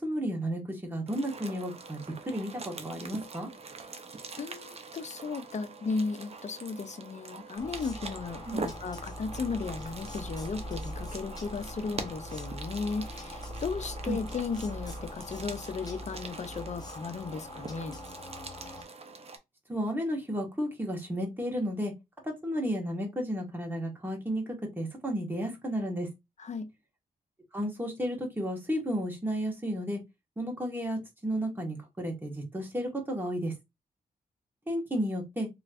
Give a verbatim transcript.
ツムリやナメクジがどんな風に動くかじっくり見たことはありますか？うーんと、そうだね。えっと、そうですね。なんか雨の日の夜中、カタツムリやナメクジをよく見かける気がするんですよね。どうしてはい。天気によって活動する時間や場所が変わるんですかね。実は雨の日は空気が湿っているので、カタツムリやナメクジの体が乾きにくくて外に出やすくなるんです。はい。乾燥している時は水分を失いやすいので、物陰や土の中に隠れてじっとしていることが多いです。天気によって